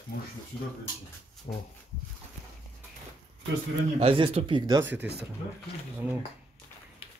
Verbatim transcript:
Можешь вот сюда прийти. О. В той стороне. А здесь тупик, да, с этой стороны? Да, а ну.